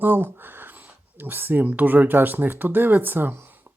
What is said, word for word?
канал. Всім дуже вдячний, хто дивиться.